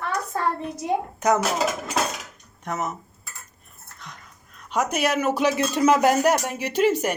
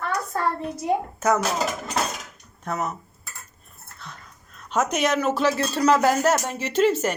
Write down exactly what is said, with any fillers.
Al sadece. Tamam. Tamam. Hatta yarın okula götürme bende. Ben götüreyim seni.